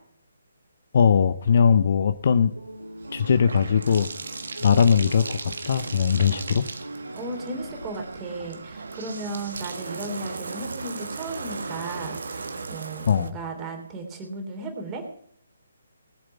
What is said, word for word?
어, 그냥 뭐 어떤 주제를 가지고 말하면 이럴 것 같다? 그냥 이런 식으로? 어, 재밌을 것 같아. 그러면 나는 이런 이야기를 해보는 게 처음이니까, 어, 어, 뭔가 나한테 질문을 해볼래?